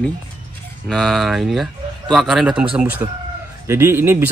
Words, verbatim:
Ini, nah ini ya, tuh akarnya udah tembus-tembus tuh. Jadi ini bisa